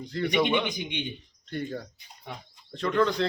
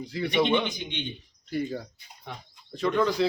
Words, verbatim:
ਸੀਲ ਸੂਆ ਠੀਕ ਆ ਛੋਟੇ ਛੋਟੇ